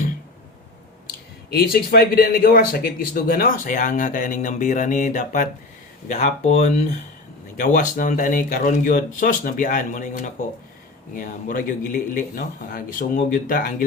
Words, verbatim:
eight six five gid ni gawa sakit kisdugan no. Sayang nga kay ning nambira ni dapat gahapon gawas na unta ni karon gyud sos nabiyaan mo na ingon ako nga murag gyud gili-ili no. Uh, gisungog gyud ta ang